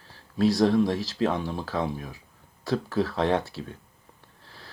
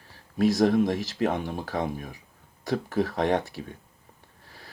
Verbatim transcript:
Mizahın da hiçbir anlamı kalmıyor. Tıpkı hayat gibi.